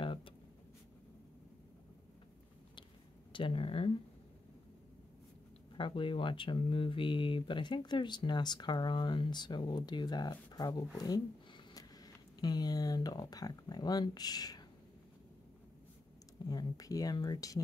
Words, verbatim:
up dinner, probably watch a movie, but I think there's NASCAR on, so we'll do that probably. And I'll pack my lunch and P M routine.